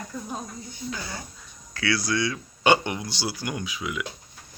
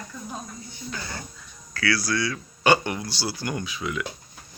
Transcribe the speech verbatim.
Kızım aldığını düşünmüyorum. Kızım. Aa, bunun suratı ne olmuş böyle?